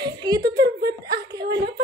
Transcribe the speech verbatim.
Itu terbuat ah kayak warna apa?